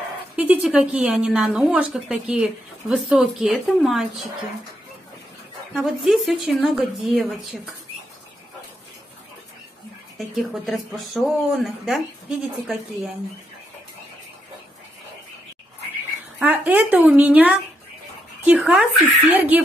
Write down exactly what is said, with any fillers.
Видите, какие они на ножках, такие высокие. Это мальчики. А вот здесь очень много девочек. Таких вот распушенных, да? Видите, какие они? А это у меня Техас и Сергиев